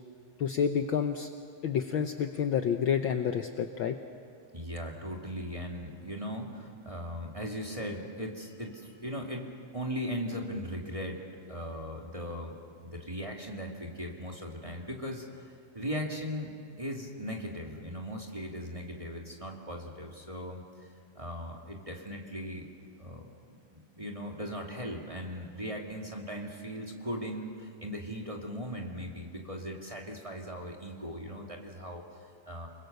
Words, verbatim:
to say becomes a difference between the regret and the respect, right? Yeah, totally. And you know, um, as you said, it's it's you know it only ends up in regret. Uh, the the reaction that we give most of the time, because reaction is negative. You know, mostly it is negative. It's not positive. So uh, it definitely uh, you know does not help. And reacting sometimes feels good in in the heat of the moment, maybe because it satisfies our ego. You know, that is how. Uh,